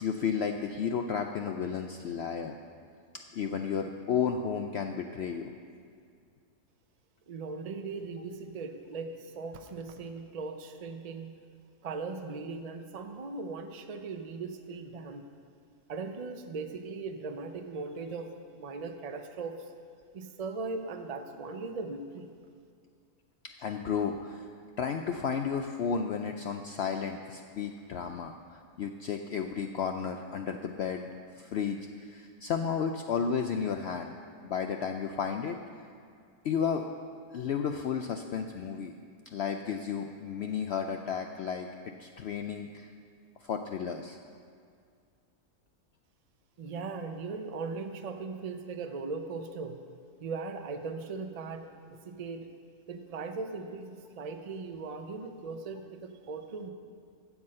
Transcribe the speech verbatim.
You feel like the hero trapped in a villain's lair. Even your own home can betray you. Laundry day revisited, like socks missing, clothes shrinking, colors bleeding, and somehow the one shirt you need is still damp. Adulthood is basically a dramatic montage of minor catastrophes. We survive, and that's only the victory. And bro, trying to find your phone when it's on silent is peak drama. You check every corner, under the bed, fridge. Somehow it's always in your hand. By the time you find it, you have lived a full suspense movie. Life gives you mini heart attack like it's training for thrillers. Yeah, and even online shopping feels like a roller coaster. You add items to the cart, hesitate, then prices increase slightly, you argue with yourself like a courtroom.